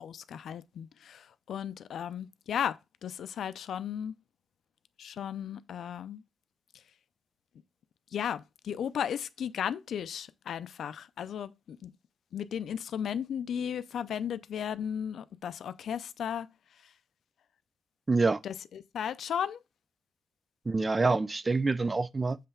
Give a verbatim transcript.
ausgehalten. Und ähm, ja, das ist halt schon, schon, ähm, ja, die Oper ist gigantisch einfach. Also mit den Instrumenten, die verwendet werden, das Orchester, Ja, das ist halt schon, ja, ja. Und ich denke mir dann auch immer,